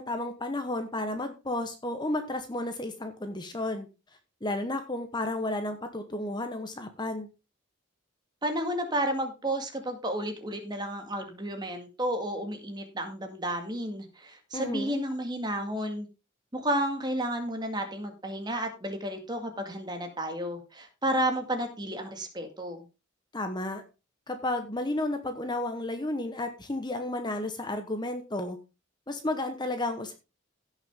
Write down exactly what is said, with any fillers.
tamang panahon para mag-pause o umatras muna sa isang kondisyon, lalo na kung parang wala nang patutunguhan ang usapan. Panahon na para mag-pause kapag paulit-ulit na lang ang argumento o umiinit na ang damdamin. Mhm. Sabihin ng mahinahon, mukhang kailangan muna nating magpahinga at balikan ito kapag handa na tayo para mapanatili ang respeto. Tama. Kapag malinaw na pag-unawa ang layunin at hindi ang manalo sa argumento, mas magaan talaga ang